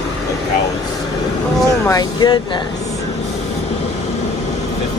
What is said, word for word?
Like how it's... Oh my goodness.